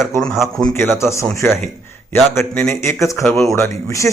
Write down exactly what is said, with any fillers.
करून हा खून केल्याचा संशय आहे। या घटनेने एकच खळबळ उडाली। विशेष